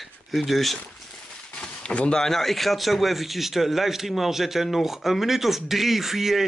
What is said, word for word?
Dus vandaar, nou ik ga het zo eventjes de livestream aanzetten. Nog een minuut of drie, vier.